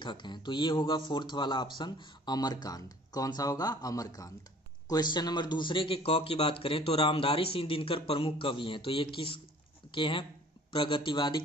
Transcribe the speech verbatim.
लेखक हैं, तो ये होगा फोर्थ वाला ऑप्शन अमरकांत। कौन सा होगा? अमरकांत। क्वेश्चन नंबर दूसरे के क की बात करें तो रामधारी सिंह दिनकर प्रमुख कवि हैं, तो ये किस के हैं? प्रगतिवादी